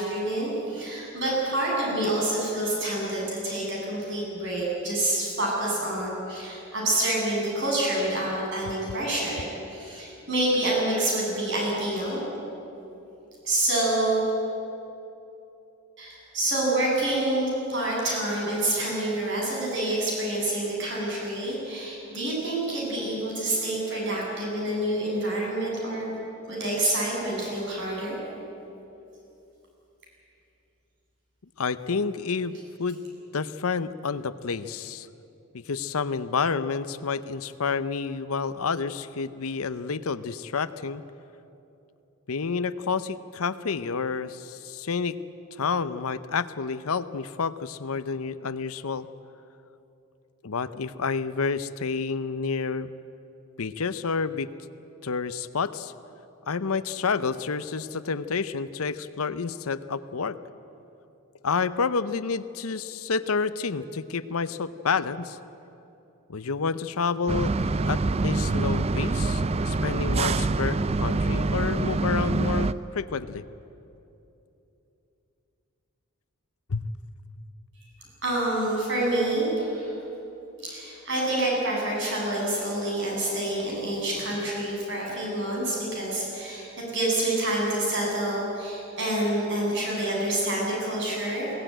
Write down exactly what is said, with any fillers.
afternoon, but part of me also feels tempted to take a complete break, just focus on observing the culture without any pressure. Maybe a mix would be ideal. So, so working part time and spending the rest of the day experiencing the country, do you think you'd be able to stay productive in a new environment, or would the excitement feel harder? I think it would depend on the place, because some environments might inspire me while others could be a little distracting. Being in a cozy cafe or scenic town might actually help me focus more than u- unusual. But if I were staying near beaches or big tourist spots, I might struggle to resist the temptation to explore instead of work. I probably need to set a routine to keep myself balanced. Would you want to travel at a slow pace, spending months per country, or move around more frequently? Um, for me, I think I'd prefer traveling slowly and staying in each country for a few months because it gives me time to settle and, and truly understand the culture.